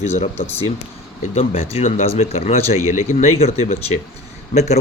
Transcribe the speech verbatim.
ज़रब तकसीम एकदम बेहतरीन अंदाज में करना चाहिए, लेकिन नहीं करते बच्चे। मैं